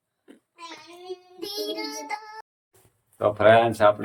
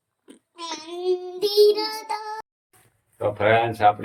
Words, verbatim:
તો ફ્રેન્ડ્સ આપણે